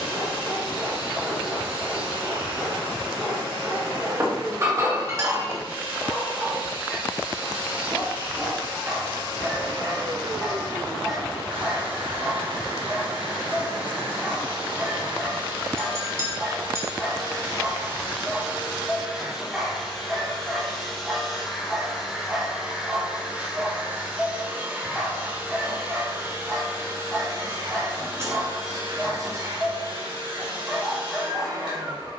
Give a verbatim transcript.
(no speech)